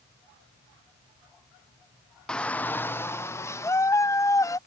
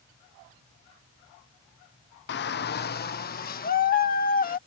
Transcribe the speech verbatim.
(no speech)